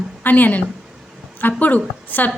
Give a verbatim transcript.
అని అనెను. అప్పుడు సర్ప